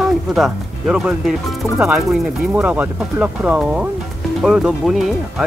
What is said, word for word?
아 이쁘다. 여러분들이 통상 알고 있는 미모라고 하죠. 퍼플러 크라운. 어휴 너 뭐니?